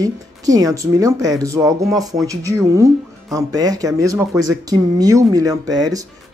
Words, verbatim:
quinhentos miliamperes, logo uma fonte de um ampere, que é a mesma coisa que mil miliamperes,